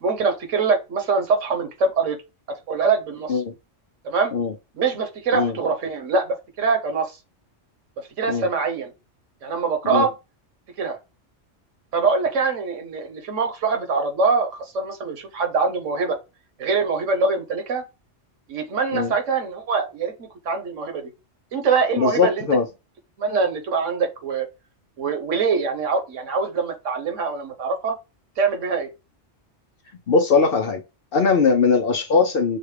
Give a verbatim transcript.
ممكن افتكر لك مثلا صفحه من كتاب قريته اقولها لك بالنص. تمام؟ مش بفتكرها فوتوغرافيا، لا بفتكرها كنص، بفتكرها سماعيا، يعني لما بقراها بفتكرها. فبقول لك يعني ان ان في مواقف الواحد بيتعرض لها، خاصه مثلا بيشوف حد عنده موهبه غير الموهبه اللي هو بيمتلكها، يتمنى مم. ساعتها ان هو يا ريتني كنت عندي الموهبه دي. انت بقى ايه الموهبه اللي انت تتمنى ان تبقى عندك و... و... وليه؟ يعني عاو... يعني عاوز لما تتعلمها او لما تعرفها تعمل بيها ايه؟ بص اقول لك على حاجه، انا من من الاشخاص اللي